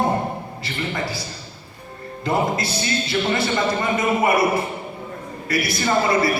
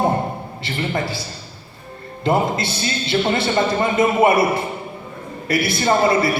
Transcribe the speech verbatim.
moi, je ne voulais pas dire ça. Donc ici, je connais ce bâtiment d'un bout à l'autre. Et d'ici là, on va le dédier.